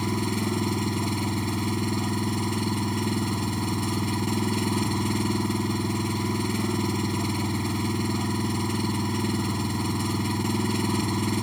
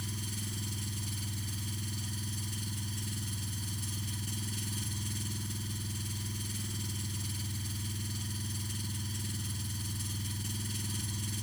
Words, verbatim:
(no speech)